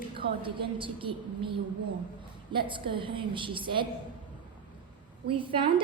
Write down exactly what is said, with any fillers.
cardigan to keep me warm. Let's go home, she said. We found